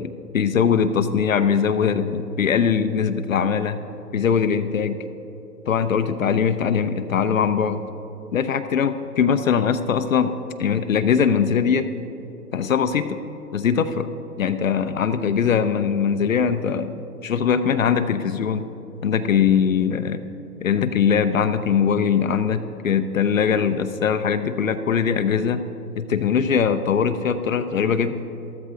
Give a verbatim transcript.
بيزود التصنيع، بيزود بيقلل نسبة العمالة، بيزود الإنتاج. طبعا أنت قلت التعليم التعليم التعلم عن بعد. لا، في حاجات كتير أوي. في مثلا يا اسطى أصلا يعني الأجهزة المنزلية ديت تحسها بسيطة، بس دي طفرة. يعني أنت عندك أجهزة من- منزلية أنت مش واخد بالك منها. عندك تلفزيون، عندك ال عندك اللاب، عندك الموبايل، عندك التلاجة، الغسالة، الحاجات دي كلها، كل دي أجهزة التكنولوجيا اتطورت فيها بطريقة غريبة جدا.